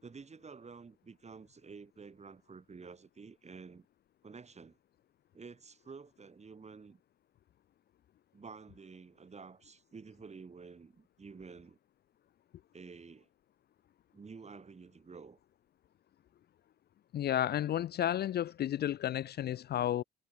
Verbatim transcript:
The digital realm becomes a playground for curiosity and connection. It's proof that human bonding adapts beautifully when given a new avenue to grow. Yeah, and one challenge of digital connection is how